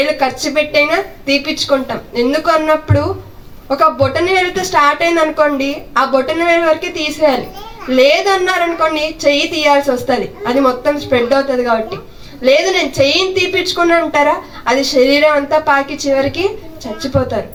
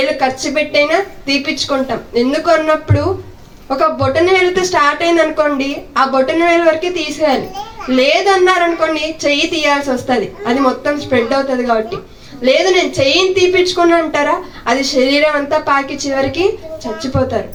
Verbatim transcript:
వేలు ఖర్చు పెట్టైనా తీపించుకుంటాం. ఎందుకు అన్నప్పుడు ఒక బొటన వేలుతో స్టార్ట్ అయింది అనుకోండి, ఆ బొటన వేలు వరకే తీసేయాలి. లేదన్నారనుకోండి చెయ్యి తీయాల్సి వస్తుంది, అది మొత్తం స్ప్రెడ్ అవుతుంది. కాబట్టి లేదు నేను చెయ్యిని తీపించుకుని అంటారా, అది శరీరం అంతా పాకి చివరికి చచ్చిపోతారు.